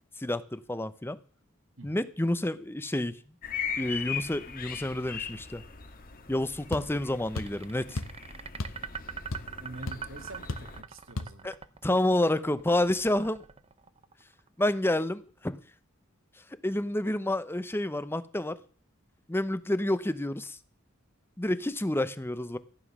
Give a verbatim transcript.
silahtır falan filan. Net Yunus Em şey Yunus Yunus Emre demişim işte. Yavuz Sultan Selim zamanına giderim net. E, tam olarak o. Padişahım. Ben geldim. Elimde bir şey var, madde var. Memlükleri yok ediyoruz. Direkt hiç uğraşmıyoruz bak.